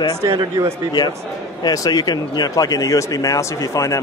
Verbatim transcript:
Standard U S B ports. Yeah. Yeah, so you can you know plug in a U S B mouse if you find that